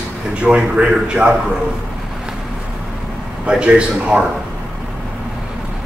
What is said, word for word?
Enjoying Greater Job Growth by Jason Hart.